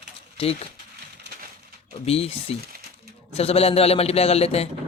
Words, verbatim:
ठीक, B C. सबसे पहले अंदर वाले मल्टीप्लाई कर लेते हैं,